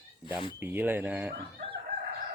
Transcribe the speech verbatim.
ดำปีเลยนะฮะ